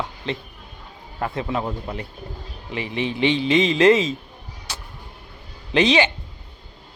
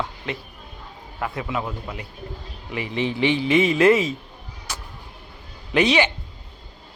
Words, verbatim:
Lay. Terakhir pernah aku lupa lay. Lay, lay, lay, lay, lay. Lay ya.